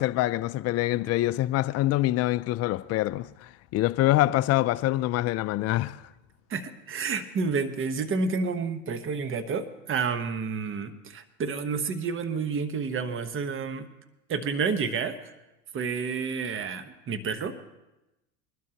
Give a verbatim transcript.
hacer para que no se peleen entre ellos. Es más, han dominado incluso a los perros. Y los perros han pasado a ser uno más de la manada. No inventes, yo también tengo un perro y un gato, am, pero no se llevan muy bien, que digamos. Am, el primero en llegar fue ah, mi perro.